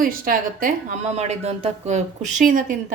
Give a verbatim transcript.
ಇಷ್ಟ ಆಗುತ್ತೆ. ಅಮ್ಮ ಮಾಡಿದ್ದು ಅಂತ ಖುಷಿಯಿಂದ ತಿಂತ